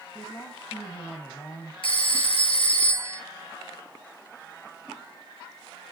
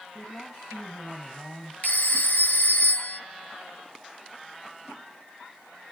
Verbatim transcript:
Good luck, moving on the lawn.